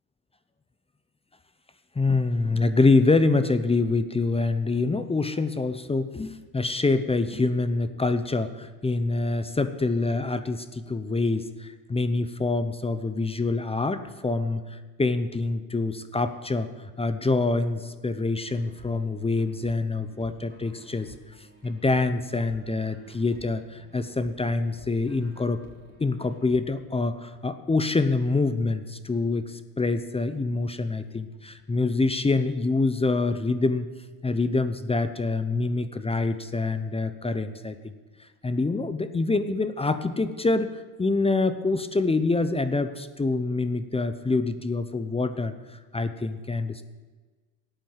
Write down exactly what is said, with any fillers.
Hmm, agree, very much agree with you. And you know, oceans also uh, shape a human culture in uh, subtle uh, artistic ways. Many forms of visual art, from painting to sculpture, uh, draw inspiration from waves and uh, water textures. Dance and uh, theater uh, sometimes uh, incorporate incorporate uh, uh, ocean movements to express uh, emotion, I think. Musicians use uh, rhythm uh, rhythms that uh, mimic rides and uh, currents, I think. And you know, the even even architecture in uh, coastal areas adapts to mimic the fluidity of water, I think. And